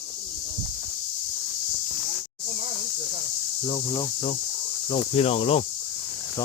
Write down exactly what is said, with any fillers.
ลงลงลงลงพี่น้องลง